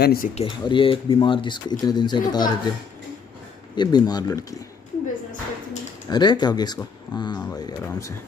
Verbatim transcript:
है नहीं सिक्के। और ये एक बीमार जिसको इतने दिन से बता रहे थे, ये बीमार लड़की। अरे क्या हो गया इसको? हाँ भाई आराम से।